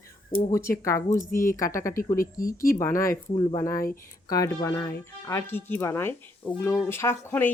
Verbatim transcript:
ও হচ্ছে কাগজ দিয়ে কাটাকাটি করে কি কি বানায়, ফুল বানায়, কার্ড বানায়, আর কি কি বানায়, ওগুলো সারাক্ষণ এই